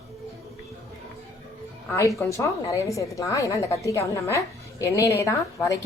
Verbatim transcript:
Oil கொஞ்சம் நிறையவே சேர்த்துக்கலாம். ஏன்னா இந்த கத்திரிக்காய் வந்து நம்ம எண்ணெயிலே தான் வதக்கி